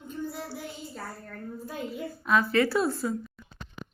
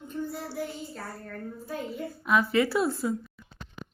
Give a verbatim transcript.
İkimize de iyi geldi, yanımızda iyi. Afiyet olsun.